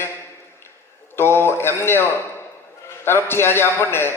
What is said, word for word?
તો એમને તરફથી આજે આપણને